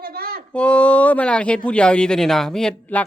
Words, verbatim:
โอ้ยมาลากเฮ็ดผู้เดียวดีตัวนี้นะไม่เฮ็ดลัก